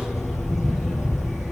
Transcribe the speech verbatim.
(no speech)